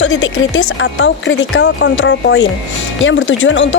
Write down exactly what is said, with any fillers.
titik kritis atau critical control point yang bertujuan untuk